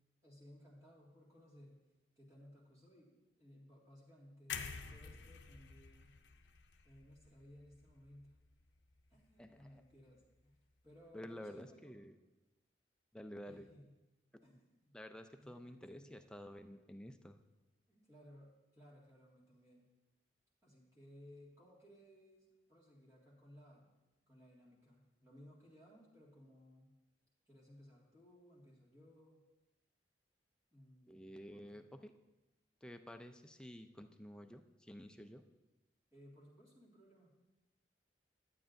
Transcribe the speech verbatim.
Estoy encantado por conocer qué tan otaku soy. Eh, básicamente, todo esto depende de nuestra vida en este momento. No, mentiras. Pero Pero la verdad es sí, que, dale, dale. La verdad es que todo mi interés y ha estado en, en esto. claro, claro, claro, a mí también. Así que, ¿cómo quieres proseguir acá con la, con la dinámica? Lo mismo que llevamos, pero como quieres empezar tú, empiezo yo. Mm, Eh, ok, ¿te parece si continúo yo? Si inicio yo. eh, por supuesto, no hay problema.